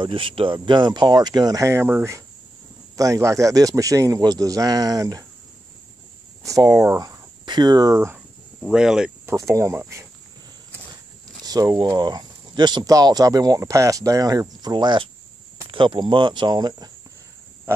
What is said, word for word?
just uh, gun parts, gun hammers, things like that. This machine was designed for pure relic performance. So uh, just some thoughts I've been wanting to pass down here for the last couple of months on it.